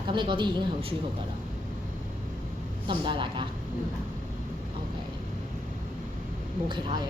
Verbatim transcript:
咁你嗰啲已經好舒服㗎啦，得唔得大家？嗯。O K。冇其他嘢。